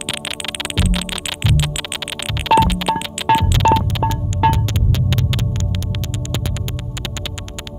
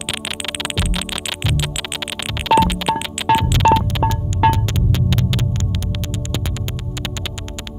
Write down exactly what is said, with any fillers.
(no speech)